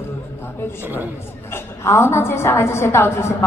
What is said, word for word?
다 빼주시면 되겠습니다.好，那接下来这些道具先帮。